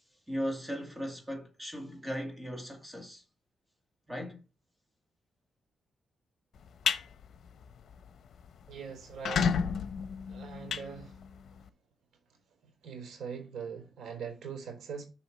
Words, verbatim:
Your self respect should guide your success, right? Yes, right. And uh, you said well, and a true success